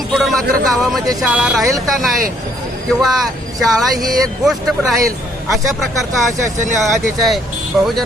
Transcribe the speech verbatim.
पुढे मात्र गावामध्ये शाळा राहील का नाही किंवा शाळा ही एक गोष्ट राहील अशा प्रकारचा हा शासन आदेश आहे. बहुजन